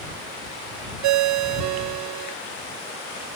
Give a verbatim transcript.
(no speech)